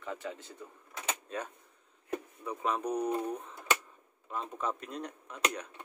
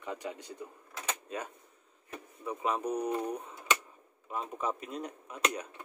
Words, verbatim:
kaca di situ ya. Untuk lampu lampu kabinnya mati ya.